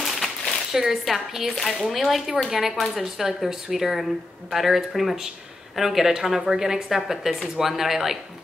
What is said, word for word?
sugar snap peas. I only like the organic ones. I just feel like they're sweeter and better. It's pretty much, I don't get a ton of organic stuff, but this is one that I like